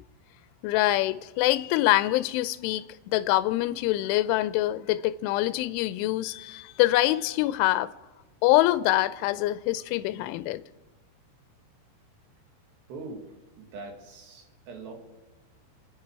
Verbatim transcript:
Right, like the language you speak, the government you live under, the technology you use, the rights you have, all of that has a history behind it. Oh, that's a lot.